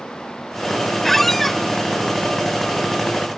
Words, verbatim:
(no speech)